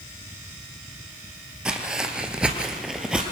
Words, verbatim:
(no speech)